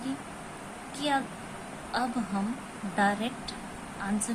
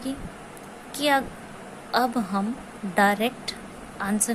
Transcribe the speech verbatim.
कि, कि अब हम डायरेक्ट आंसर